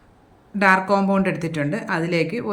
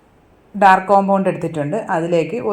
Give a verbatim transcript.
Dark compound എടുത്തിട്ടുണ്ട്. അതിലേക്ക്